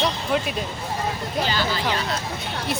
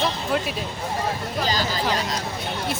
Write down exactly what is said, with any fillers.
ಹೊರಟಿದ್ದೇವೆ.